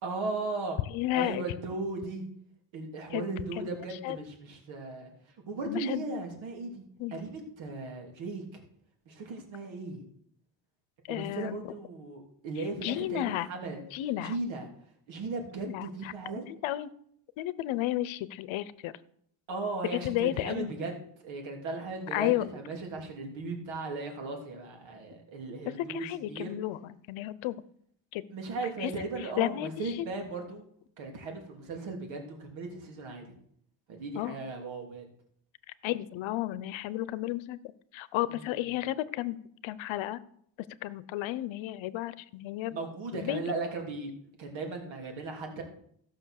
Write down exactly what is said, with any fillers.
آه، أيوه ياه! الدودي، ال حوار كانت الدودو كانت ده بجد مشهد مش مش وبرضه اللي مشهد هي اسمها إيه دي، إمم. قريبة جايك، مش فاكر اسمها إيه، ممثلة آآ برضه اللي هي في الآخر تقريبًا جينا، حمَلِت، جينا. جينا، جينا بجد جينا، دي أنا فعلًا زعلت أوي زعلت لمّا هي مشيت في الآخر، آه، هي بجد عشان كانت اتضايقت حامل أوي. بجد، هي كانت فعلًا حامل بجد، أيوه. فمشيت عشان الBaby بتاعها اللي هي خلاص هي بقى ال هي بس كان بتقول عادي الشهير يكمّلوها، كانوا يحطوها كده، مش عارف هي تحس تقريبًا آه، لمّا هي ومثلت مشيت بام برضه كانت حامل في المسلسل بجد وكمّلت السيزون عادي، فدي دي آه. حاجة واو بجد. عادي طلّعوها إن هي حامل وكمّلوا المسلسل. آه، بس هو إمم. هي غابت كام كام حلقة، بس كانوا مطلّعين إن هي غايبة علشان هي موجودة كمان، لأ، الBaby. لأ، كانوا بي كان دايمًا ما جايبينها حتى